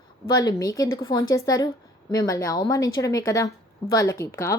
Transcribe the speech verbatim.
వాళ్ళు మీకెందుకు ఫోన్ చేస్తారు? మిమ్మల్ని అవమానించడమే కదా వాళ్ళకి కావాలి.